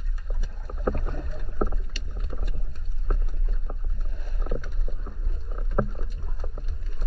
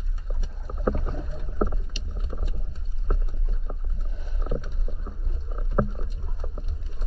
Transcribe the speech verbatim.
(no speech)